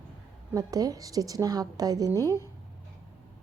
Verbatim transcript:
ಮತ್ತು ಸ್ಟಿಚ್ನ ಹಾಕ್ತಾಯಿದ್ದೀನಿ.